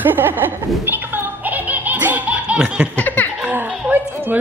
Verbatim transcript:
What?